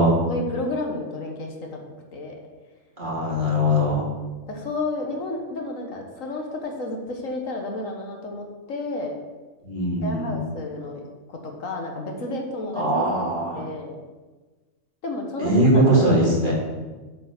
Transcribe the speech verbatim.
そういうプログラムと連携してたっぽくて。ああ、なるほど。だそういう日本でもなんかその人たちとずっと一緒にいたらダメだなと思って、うん。シェアハウスの子とかなんか別で友達作っああ、て、でもその人英語としてはいいでたちすね。